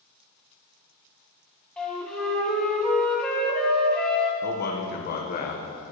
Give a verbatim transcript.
Nobody can buy that.